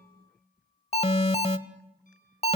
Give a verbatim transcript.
(no speech)